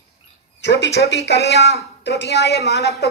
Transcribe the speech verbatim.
छोटी छोटी कमियां त्रुटियां ये मानव